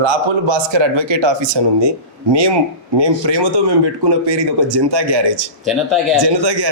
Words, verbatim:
Rapolu Bhaskar advocate office అని ఉంది. మేము మేము ప్రేమతో మేము పెట్టుకున్న పేరు ఇది ఒక Janata garage. Janata garage Janata garage